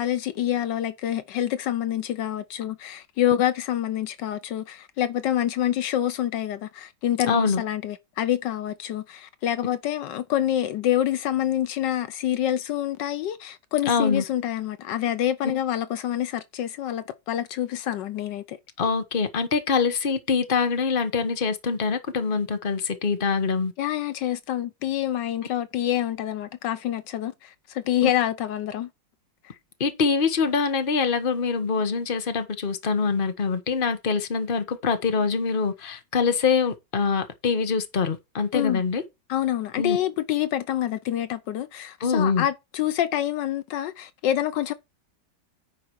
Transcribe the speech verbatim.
Knowledge ఇయ్యాలో like హెల్త్‌కి సంబంధించి కావచ్చు, యోగాకి సంబంధించి కావచ్చు, లేకపోతే మంచి మంచి షోస్ ఉంటాయి గదా! ఇంటర్వ్యూస్ అవును. అలాంటివి. అవి కావచ్చు. లేకపోతే కొన్ని దేవుడికి సంబంధించిన సీరియల్స్ ఉంటాయి. కొన్ని అవును. సీరీస్ ఉంటాయనమాట. అవి అదే పనిగా వాళ్ళ కోసమని సెర్చ్ చేసి వాళ్ళతో వాళ్ళకి చూపిస్తా అనమాట నేనైతే. ఓకే. అంటే కలిసి టీ తాగడం ఇలాంటివన్నీ చేస్తుంటారా కుటుంబంతో కలిసి టీ తాగడం? యాహ్! యాహ్! చేస్తాం. టీ మా ఇంట్లో టీయే ఉంటదనమాట. కాఫీ నచ్చదు. సో, టీయే తాగుతాం అందరం. ఈ టీవీ చూడడం అనేది ఎలాగో మీరు భోజనం చేసేటప్పుడు చూస్తాను అన్నారు కాబట్టి, నాకు తెలిసినంత వరకు ప్రతిరోజు మీరు కలిసే ఆహ్, టీవీ చూస్తారు. అంతే హ్మ్. గదండీ! అవునవును. అంటే హ్మ్. ఇప్పుడు టీవీ పెడతాం గదా! తినేటప్పుడు. సో, హ్మ్. హ్మ్. ఆ చూసే టైం అంతా ఏదైనా కొంచెం